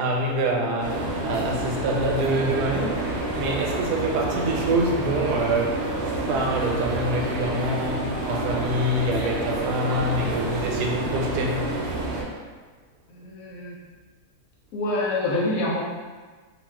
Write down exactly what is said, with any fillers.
arrive à, à, à ce stade-là de l'évaluation. Mais est-ce que ça fait partie des choses où on euh, parle quand même régulièrement en famille, avec la femme, et que vous essayez de projeter? euh, Ouais, régulièrement.